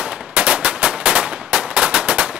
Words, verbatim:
(no speech)